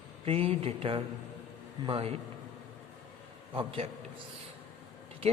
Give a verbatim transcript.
predetermined objectives. ठीक है,